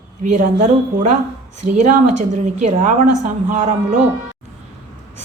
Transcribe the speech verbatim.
వీరందరూ కూడా శ్రీరామచంద్రునికి రావణ సంహారంలో